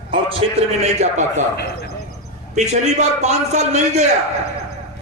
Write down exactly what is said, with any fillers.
और क्षेत्र में नहीं जा पाता। पिछली बार पांच साल नहीं गया,